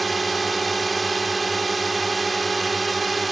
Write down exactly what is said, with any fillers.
(no speech)